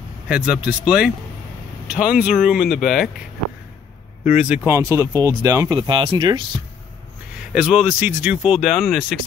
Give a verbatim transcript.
heads-up display. Tons of room in the back. There is a console that folds down for the passengers. As well, the seats do fold down in a six